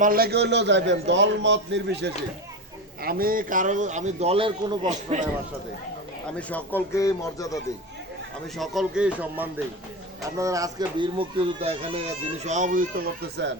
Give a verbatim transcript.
আমার লাগে হইলেও যাইবেন দল মত নির্বিশেষে। আমি কারো আমি দলের কোনো প্রশ্ন নাই আমার সাথে। আমি সকলকেই মর্যাদা দিই, আমি সকলকেই সম্মান দিই। আপনাদের আজকে বীর মুক্তিযোদ্ধা এখানে যিনি সভাপতিত্ব করতেছেন